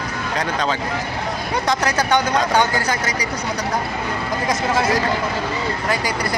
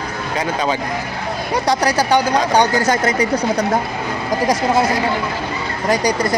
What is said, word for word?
Ganong tawad? Oh, ta thirty tawad mo. Tawad din sa thirty-two sa matanda. Matigas ko na kasi. thirty-three